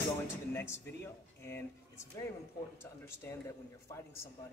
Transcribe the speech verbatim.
Go into the next video, and it's very important to understand that when you're fighting somebody